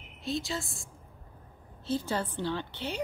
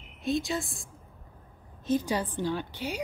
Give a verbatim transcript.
He just, he does not care.